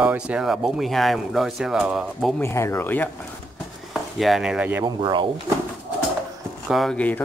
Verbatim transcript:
đôi sẽ là bốn mươi hai, một đôi sẽ là bốn mươi hai rưỡi á. Và này là giày bông rổ, có ghi rất